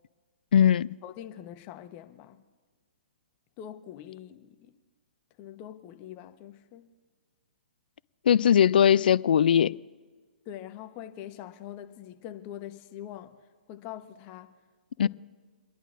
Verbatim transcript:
嗯。否定可能少一点吧，多鼓励，可能多鼓励吧，就是对自己多一些鼓励。对，然后会给小时候的自己更多的希望，会告诉他。嗯。